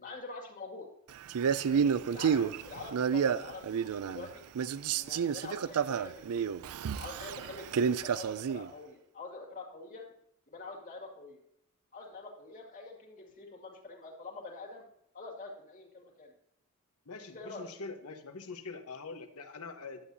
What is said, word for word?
Tivesse vindo contigo, não havia havido nada. Mas o destino, você viu que eu estava meio querendo ficar sozinho? ماشي مفيش مشكله ماشي مفيش مشكله هقول لك انا